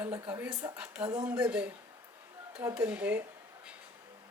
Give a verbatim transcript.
la cabeza hasta donde dé. Traten de